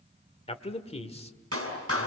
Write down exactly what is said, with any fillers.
After the peace,